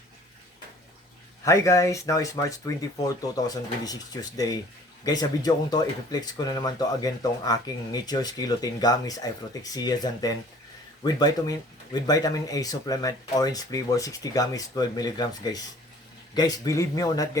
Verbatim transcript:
Hi guys! Now is March twenty-fourth, twenty twenty-six, Tuesday. Guys, sa video kong to, i-flex ko na naman to again tong aking Nature's Kilotin Gummies iProtexia Xanthan with vitamin with vitamin A supplement, orange flavor, sixty gummies, twelve milligrams guys. Guys, believe me or not guys,